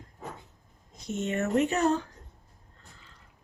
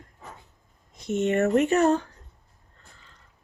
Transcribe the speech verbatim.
Here we go.